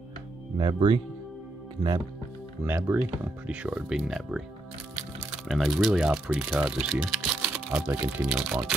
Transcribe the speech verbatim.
Gnabry, Gnab, Gnabry. I'm pretty sure it'd be Gnabry. And they really are pretty cards this year. I hope they continue on like